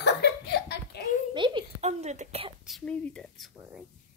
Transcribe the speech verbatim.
Okay. Maybe it's under the couch. Maybe that's why.